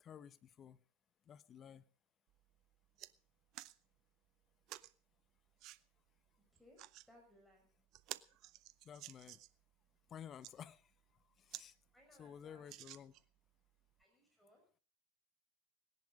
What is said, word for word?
Can't race before. That's the lie. Okay, that's the lie. That's my final answer. Final So was I answer. right or wrong? Are you sure?